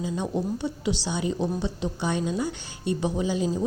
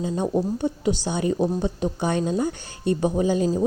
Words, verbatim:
ಒಂಬತ್ತು ಸಾರಿ ಒಂಬತ್ತು ಕಾಯಿನನ್ನು ಈ ಬೌಲಲ್ಲಿ ನೀವು